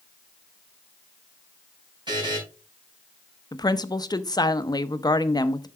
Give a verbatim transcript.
The principal stood silently, regarding them with